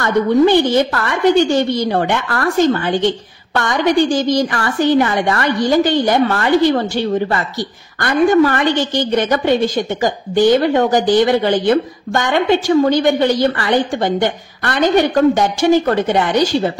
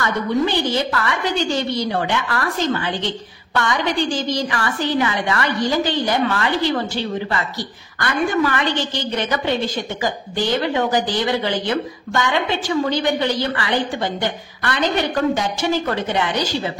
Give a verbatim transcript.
அது உண்மையிலேயே பார்வதி தேவியினோட ஆசை மாளிகை. பார்வதி தேவியின் ஆசையினாலதான் இலங்கையில மாளிகை ஒன்றை உருவாக்கி அந்த மாளிகைக்கு கிரக பிரவேசத்துக்கு தேவலோக தேவர்களையும் வரம் பெற்ற முனிவர்களையும் அழைத்து வந்து அனைவருக்கும் தட்சணை கொடுக்கிறாரு சிவபெருமான்.